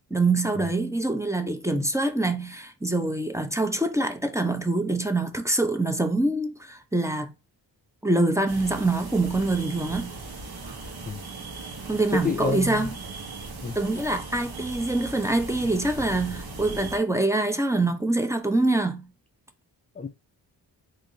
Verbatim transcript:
đứng sau đấy, ví dụ như là để kiểm soát này, rồi uh, trau chuốt lại tất cả mọi thứ để cho nó thực sự nó giống là lời văn giọng nói của một con người bình thường á. Không thể Thế nào, thì cậu có. thấy sao? Ừ. Tớ nghĩ là i tê, riêng cái phần i tê thì chắc là ôi bàn tay của a i chắc là nó cũng dễ thao túng nha.